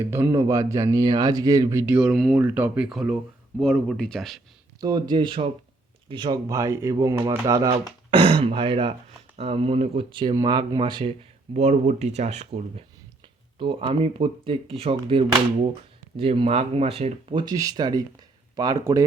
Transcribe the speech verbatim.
ধন্যবাদ জানিয়ে আজকের ভিডিওর মূল টপিক হলো বরবটি চাষ। তো যে সব কৃষক ভাই এবং আমার দাদা ভাইরা মনে করছে মাঘ মাসে বরবটি চাষ করবে, তো আমি প্রত্যেক কৃষকদের বলবো যে মাঘ মাসের পঁচিশ তারিখ পার করে